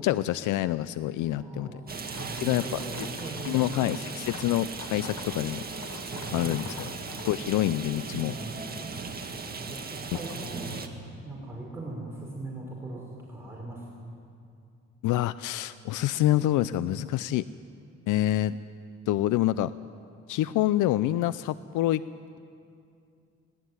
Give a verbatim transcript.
ごちゃごちゃしてないのがすごいいいなって思って、それがやっぱこの、はい、積雪の対策とかでもあるんですけど、すごい広いんで道も。なんか行くのにおすすめのところとかありますか？うわ、おすすめのところですか？難しい。えー、っとでもなんか基本でもみんな札幌行